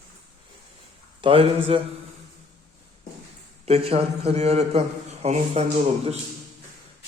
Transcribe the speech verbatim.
Dairemize bekar, kariyer yapan hanımefendi olabilir.